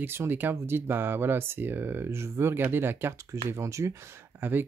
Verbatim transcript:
sélection des cartes, vous dites bah voilà, c'est euh, je veux regarder la carte que j'ai vendue avec